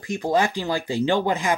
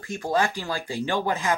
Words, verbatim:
people acting like they know what happened.